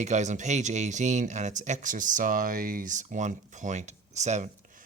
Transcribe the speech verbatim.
Hey guys, on page eighteen, and it's exercise one point seven.